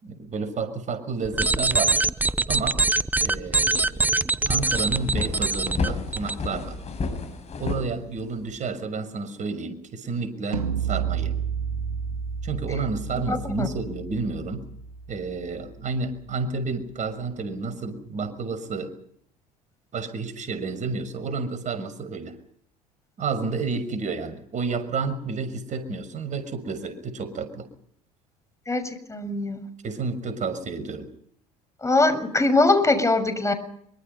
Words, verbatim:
Böyle farklı farklı lezzetler var. Ama eee, Ankara'nın Beypazarı'nda konaklar var. Oraya yolun düşerse ben sana söyleyeyim. Kesinlikle sarmayı. Çünkü oranın sarması nasıl oluyor bilmiyorum. Ee, aynı Antep'in, Gaziantep'in nasıl baklavası başka hiçbir şeye benzemiyorsa oranın da sarması öyle. Ağzında eriyip gidiyor yani. O yaprağın bile hissetmiyorsun ve çok lezzetli, çok tatlı. Gerçekten mi ya? Kesinlikle tavsiye ediyorum. Aa, kıymalı mı peki oradakiler?